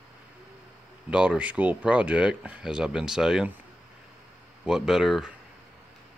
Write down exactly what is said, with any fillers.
daughter's school project, as I've been saying. What better